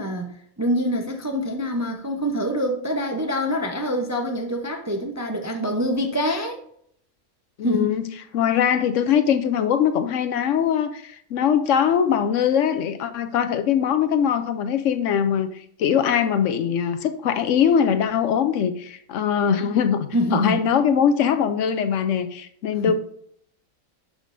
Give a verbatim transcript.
Ờ, đương nhiên là sẽ không thể nào mà không không thử được, tới đây biết đâu nó rẻ hơn so với những chỗ khác thì chúng ta được ăn bào ngư vi cá. Ừm, ngoài ra thì tôi thấy trên phim Hàn Quốc nó cũng hay nấu ờ, nấu cháo bào ngư á, để ờ, coi thử cái món nó có ngon không. Mà thấy phim nào mà kiểu ai mà bị ờ, sức khỏe yếu hay là đau ốm thì ờ, họ hay nấu cái món cháo bào ngư này bà nè, nên tôi